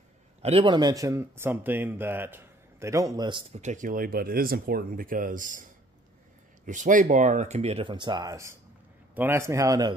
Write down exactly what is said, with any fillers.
I did want to mention something that they don't list particularly, but it is important because your sway bar can be a different size. Don't ask me how I know